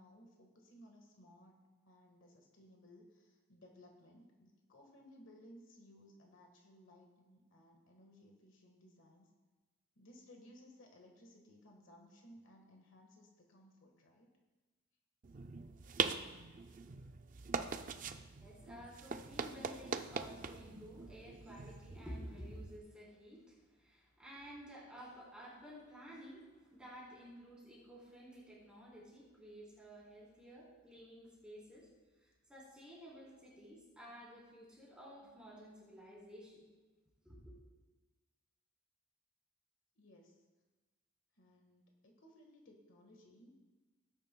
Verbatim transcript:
Now, focusing on a smart and sustainable development, eco friendly buildings use a natural lighting and energy efficient designs. This reduces the electricity consumption and enhances the comfort, right? Yes, uh, so green buildings also improve air quality and reduces the heat. And ur- urban planning that includes eco-friendly technology creates a healthier living spaces. Sustainable cities are the future of modern civilization. Yes, and eco friendly technology